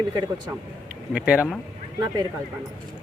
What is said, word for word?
ఇక్కడికి వచ్చాం. మీ పేరమ్మా? నా పేరు కల్పన.